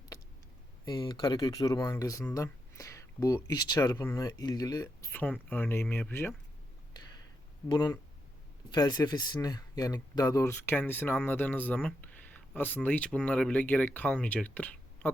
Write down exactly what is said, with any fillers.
e, karekök zoru bankasında bu iş çarpımla ilgili son örneğimi yapacağım. Bunun felsefesini, yani daha doğrusu kendisini anladığınız zaman aslında hiç bunlara bile gerek kalmayacaktır.